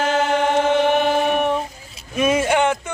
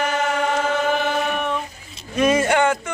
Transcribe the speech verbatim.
Atu